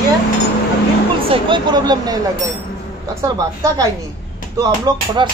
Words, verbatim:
बिल्कुल सही, कोई प्रॉब्लम नहीं लगा। अक्सर भागता का ही नहीं, तो हम लोग फटाफट